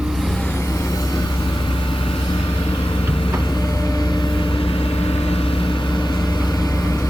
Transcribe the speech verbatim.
(no speech)